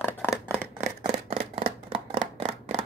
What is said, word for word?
(no speech)